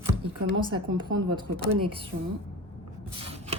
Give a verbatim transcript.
Il commence à comprendre votre connexion.